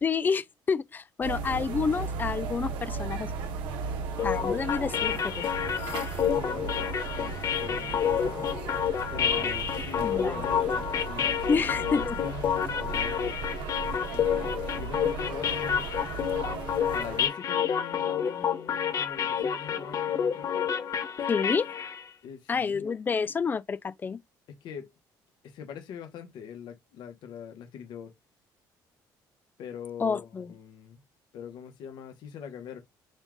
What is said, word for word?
Sí, bueno, a algunos a algunos personajes ah, no debí decir, pero vale. Y bueno, ahora la Jessica también la vi en el episodio más reciente. ¿Sí? Eh, Ay, sí, de eso no me percaté. es que se parece bastante el, la, la, actora- la actriz de voz, pero, Ok. mm, pero ¿cómo se llama? Sí se la cambiaron.